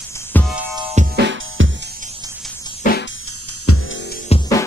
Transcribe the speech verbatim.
(no speech)